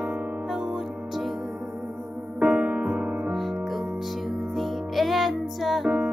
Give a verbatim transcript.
I wouldn't do. Go to the ends of